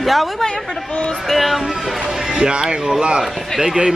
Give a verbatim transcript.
Y'all, we waiting for the full still. Yeah, I ain't gonna lie. They gave